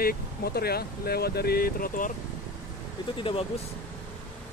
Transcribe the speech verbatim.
motor ya lewat dari trotoar itu tidak bagus.